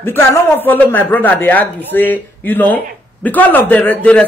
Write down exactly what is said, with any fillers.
Because I don't want to follow my brother. They argue, say, you know, because of the the